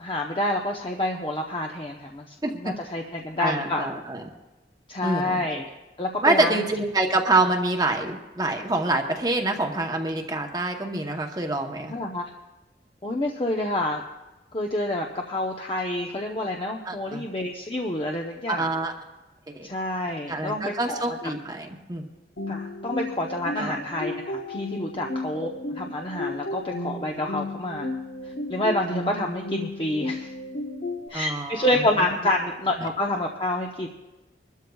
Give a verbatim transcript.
หาไม่ได้เราก็ใช้ใบโหระพาแทนค่ะ มัน น่าจะใช้แทนกันไดอ้า หรือเปล่า? ๆ ใชๆ อื่ ม แล้วก็ไไมป่ แต่ล้าง จริง ๆ ใบกะเพรามันมีหลาย หลาย ของหลายประเทศนะ ของทางอเมริกาใต้ก็มีนะคะ เคยลองไหมออ้าว ะ? เหรอคะ? โอ๊ย ไม่เคยเลยค่ะ เคยเจอแต่แบบกะเพราไทย เขาเรียกว่าอะไรนะ อHoly า ๆ Basil หรืออะไรสักออย่า าง โอเค ใช่ อันนตั้้องนก็ ก็ไปขอมาจโชคดาีก ไป อืม ค่ะ ต้องไปขอจากร้านอาหารไทยอะค่ะ พี่ที่รู้จักเขาทำร้านอาหาร แล้วก็ไปขอใบกะเพราเขามา หรือไม่บางทีเขาก็ทำให้กินฟรี อ๋ไปช่วยเขาล้างอ จานนิดหน่อย เขาก็ทำกับข้าวให้กิน